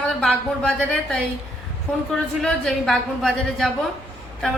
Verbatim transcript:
আমাদের বাগমোড় বাজারে, তাই ফোন করেছিল যে আমি বাগমোড় বাজারে যাব। তারপর